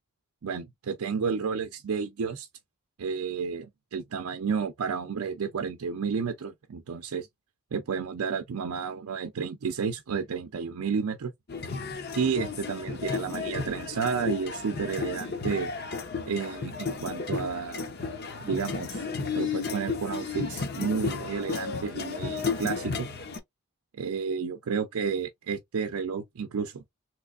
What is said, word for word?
Bueno, te tengo el Rolex Datejust. eh, el tamaño para hombre es de cuarenta y uno milímetros, entonces le podemos dar a tu mamá uno de treinta y seis o de treinta y uno milímetros. Y este también tiene la manilla trenzada y es súper elegante en, en cuanto a, digamos, lo puedes poner con outfits muy, muy elegantes y muy clásicos. Eh, yo creo que este reloj incluso